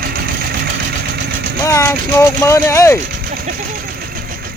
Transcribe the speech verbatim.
Mà ngột mơ này ê.